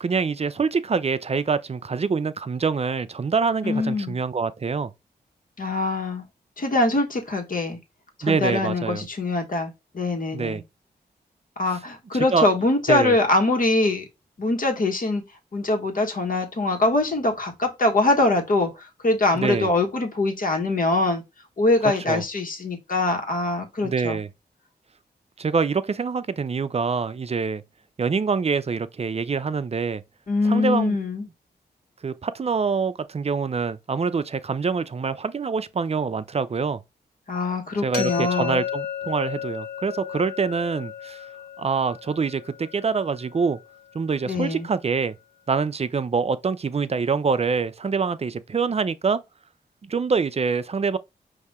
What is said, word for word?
그냥 이제 솔직하게 자기가 지금 가지고 있는 감정을 전달하는 게 가장 음. 중요한 것 같아요. 아. 최대한 솔직하게 네네. 전달하는 것이 맞아요. 중요하다. 네. 네네네. 아 제가 그렇죠. 문자를 네. 아무리 문자 대신 문자보다 전화 통화가 훨씬 더 가깝다고 하더라도 그래도 아무래도 네. 얼굴이 보이지 않으면 오해가 날 그렇죠. 수 있으니까 아 그렇죠. 네. 제가 이렇게 생각하게 된 이유가 이제 연인 관계에서 이렇게 얘기를 하는데 상대방 음. 그 파트너 같은 경우는 아무래도 제 감정을 정말 확인하고 싶어 하는 경우가 많더라고요. 아 제가 이렇게 그렇군요. 전화를 통 통화를 해도요. 그래서 그럴 때는 아 저도 이제 그때 깨달아 가지고 좀 더 이제 네. 솔직하게 "나는 지금 뭐 어떤 기분이다." 이런 거를 상대방한테 이제 표현하니까 좀 더 이제 상대방